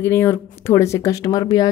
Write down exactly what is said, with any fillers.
और थोड़े से कस्टमर भी आ